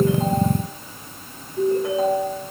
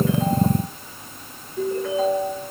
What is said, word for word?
(no speech)